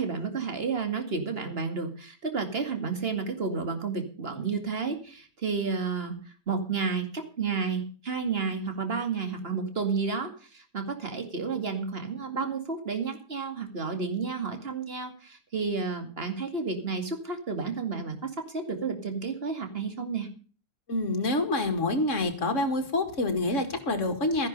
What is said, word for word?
thì bạn mới có thể, a, nói chuyện với bạn bạn được. Tức là kế hoạch bạn xem là cái cường độ bạn công việc bận như thế thì, ờ, một ngày, cách ngày, hai ngày hoặc là ba ngày hoặc là một tuần gì đó, mà có thể, kiểu là, dành khoảng, ơ, ba mươi phút để nhắn nhau hoặc gọi điện nhau, hỏi thăm nhau. Thì, ờ, bạn thấy cái việc này xuất phát từ bản thân bạn, bạn có sắp xếp được cái lịch trình kế kế hoạch này hay không nè? Ừm, nếu mà mỗi ngày cỡ ba mươi phút thì mình nghĩ là chắc là được á nha.